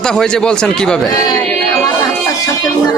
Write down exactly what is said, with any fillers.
হয়েছে বলছেন কিভাবে?